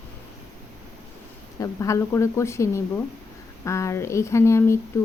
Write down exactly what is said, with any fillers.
ভালো করে কষিয়ে নিব। আর এখানে আমি একটু